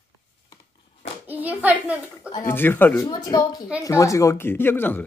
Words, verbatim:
意地悪なこと。意地悪。気持ちが大きい。気持ちが大きい。最悪じゃんそれ。